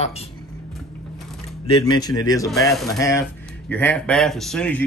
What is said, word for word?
Did mention it is a bath and a half. Your half bath, as soon as you